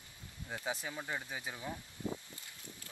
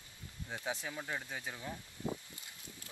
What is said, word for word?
இந்த தசையை மட்டும் எடுத்து வச்சுருக்கோம்.